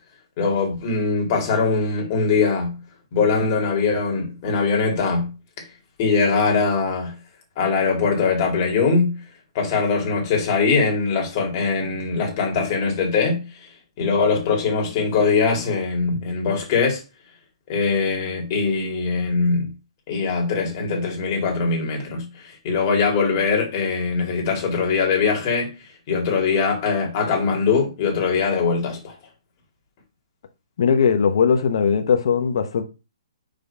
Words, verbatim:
Luego mm, pasar un, un día volando en avión, en avioneta y llegar a- al aeropuerto de Taplejung, pasar dos noches ahí en las, zo- en las plantaciones de té y luego los próximos cinco días en, en bosques eh, y, en- y a tres, entre tres mil y cuatro mil metros. Y luego ya volver, eh, necesitas otro día de viaje y otro día eh, a Katmandú y otro día de vuelta a España. Mira que los vuelos en avioneta son bastante,